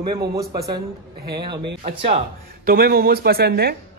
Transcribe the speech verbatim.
तुम्हें मोमोज पसंद है? हमें अच्छा तुम्हें मोमोज पसंद है?